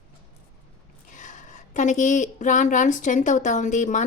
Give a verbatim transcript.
తనకి రాను రాను స్ట్రెంత్ అవుతా ఉంది.